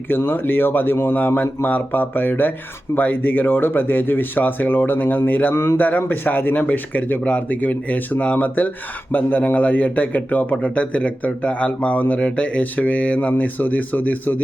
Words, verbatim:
Leo പതിമൂന്നാമൻ മാർപ്പാപ്പയുടെ വൈദികരോട് പ്രത്യേകിച്ച് വിശ്വാസികളോട് നിങ്ങൾ നിരന്തരം പിശാചിനെ ബഹിഷ്കരിച്ച് പ്രാർത്ഥിക്കുവിൻ. യേശുനാമത്തിൽ ബന്ധനങ്ങൾ അഴിയട്ടെ, കെട്ടുവപ്പൊട്ടട്ടെ, തിരക്തൊട്ട് ആത്മാവ് നിറയട്ടെ. യേശുവേ നന്ദി, സ്തുതി സ്തുതി സ്തുതി.